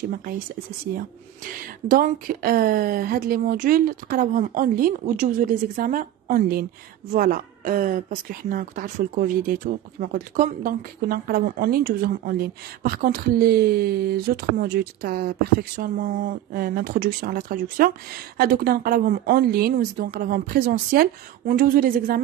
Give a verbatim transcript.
شي مقاييس اساسيه. دونك آه هاد لي موديول تقراوهم اونلاين وتجوزوا لي زيكزامان اونلاين. فوالا آه باسكو حنا كتعرفوا الكوفيد ايتو كما قلت لكم، دونك كنا نقراوهم اونلاين نجوزوهم اونلاين. باغ كونطخ لي زوتر موديول تاع بيرفكسيونمون انتروداكسيون على ترادكسيون هادو كنا نقراوهم اونلاين ونزيدو نقراوهم بريزونسيال ونجوزوا لي زيكزامان